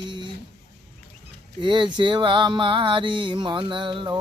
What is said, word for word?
એ સેવા મારી મન લો